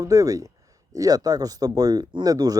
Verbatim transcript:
правдивий. І я також з тобою не дуже